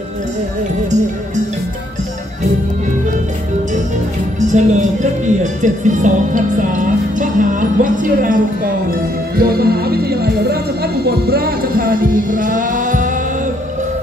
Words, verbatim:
เฉลิมพระเกียรติเจ็ดสิบสองพรรษามหาวชิราลงกรณ์โดยมหาวิทยาลัยราชภัฏอุบลราชธานีครับ